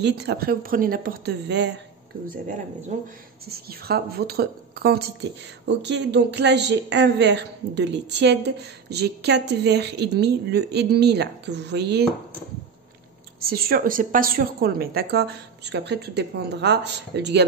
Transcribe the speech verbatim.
litres. Après, vous prenez n'importe verre que vous avez à la maison. C'est ce qui fera votre quantité. Ok, donc là, j'ai un verre de lait tiède. J'ai quatre verres et demi. Le et demi là, que vous voyez, c'est sûr, c'est pas sûr qu'on le met, d'accord? Parce qu'après, tout dépendra du gabarit.